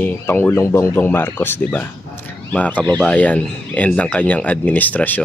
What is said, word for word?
Pangulong Bongbong Marcos, di ba, mga kababayan, and ng kanyang administrasyon.